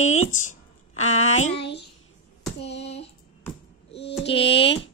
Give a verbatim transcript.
H I K